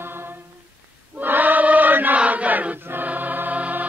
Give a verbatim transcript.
wabona garutsa